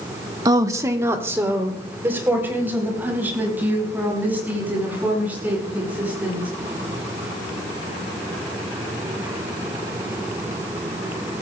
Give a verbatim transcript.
Oh, say not so. Misfortunes are the punishment due for all misdeeds in a former state of existence.